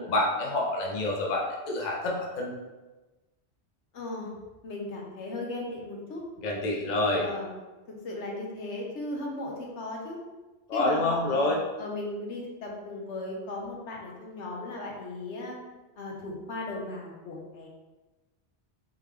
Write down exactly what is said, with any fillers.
của bạn với họ là nhiều rồi bạn lại tự hạ thấp bản thân? Ờ, mình cảm thấy hơi ghen tị một chút. Ghen tị, rồi. Ờ, thực sự là như thế, chứ hâm mộ thì có chứ. Khi Có, mà đúng không? họ Rồi. ờ, mình đi thực tập cùng với có một bạn ở trong nhóm là bạn ấy, a, ờ, thủ khoa đầu vào của cái